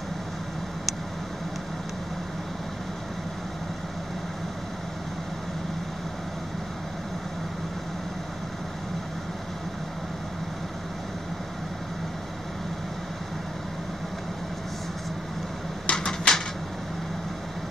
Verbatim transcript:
(no speech)